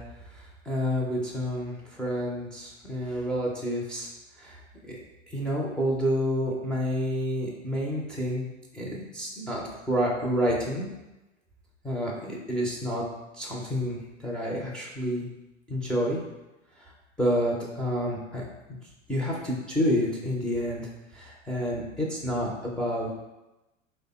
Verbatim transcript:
uh, with some friends, uh, relatives. Y- You know, although my main thing is not ri- writing, uh, it it is not something that I actually enjoy, but um, I, you have to do it in the end, and it's not about